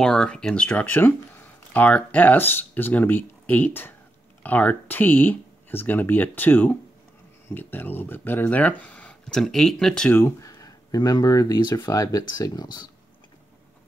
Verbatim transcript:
or instruction. Our S is going to be eight. Our T is going to be a two. Get that a little bit better there. It's an eight and a two. Remember, these are five bit signals.